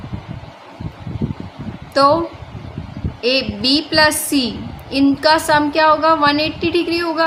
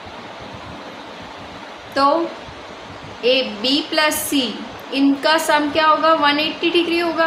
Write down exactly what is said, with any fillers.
तो A B plus सी इनका सम क्या होगा, वन एट्टी डिग्री होगा।